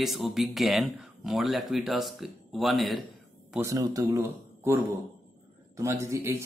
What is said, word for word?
দেশ ও বিজ্ঞান model activity task one এর প্রশ্নের উত্তরগুলো করব। তোমার যদি এই